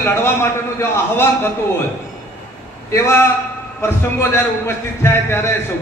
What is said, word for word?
લડવા માટેનું જો આહવાન થતું હોય એવા પ્રસંગો જ્યારે ઉપસ્થિત થાય ત્યારે